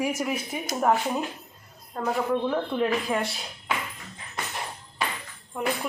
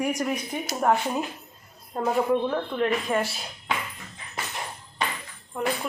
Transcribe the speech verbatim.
দিয়েছে বৃষ্টি কিন্তু আসেনি। জামা কাপড়গুলো তুলে রেখে আসি। অনেকগুলো